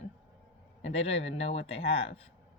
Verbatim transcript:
and they don't even know what they have.